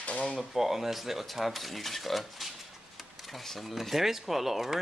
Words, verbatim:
along the bottom there's little tabs and you just got to press and lift. There is quite a lot of room.